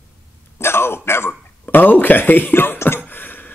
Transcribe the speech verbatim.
No, never. Oh, okay. No.